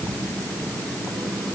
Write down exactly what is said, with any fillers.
(no speech)